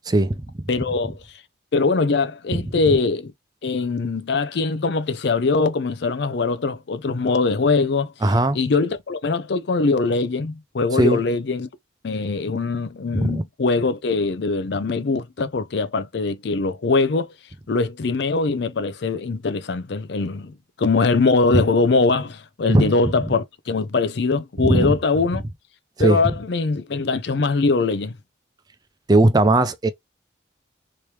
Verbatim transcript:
Sí, Pero, pero bueno, ya este, en cada quien como que se abrió, comenzaron a jugar otros, otros modos de juego. ajá, Y yo ahorita por lo menos estoy con League of Legends, juego League of sí, Legends, eh, un, un juego que de verdad me gusta porque aparte de que lo juego, lo streameo y me parece interesante el, el- cómo es el modo de juego MOBA, el de Dota, porque es muy parecido. Jugué Dota uno pero sí. ahora me, me enganchó más League of Legends. ¿Te gusta más?